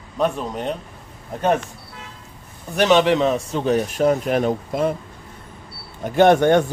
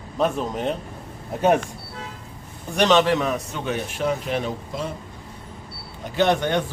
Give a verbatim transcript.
מה זה אומר? הגז, זה מעבה מהסוג הישן שהיה נהוג פעם. הגז היה